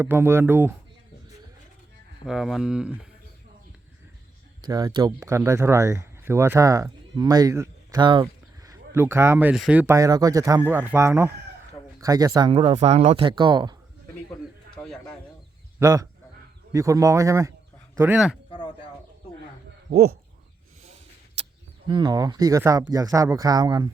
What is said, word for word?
ประเมินดูว่ามันจะจบกันได้เท่าไหร่หรือว่าถ้าไม่ถ้าลูกค้าไม่ซื้อไปเราก็จะทำรถอัดฟางเนาะใครจะสั่งรถอัดฟางล้อแท็กก็มีคนเขาอยากได้แล้วเหรอมีคนมองใช่ไหมตัวนี้นะก็รอแต่เอาตู้มาโอ้หนอพี่ก็ทราบอยากทราบราคาเหมือนกัน